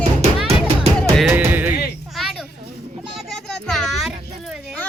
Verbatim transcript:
హారతులు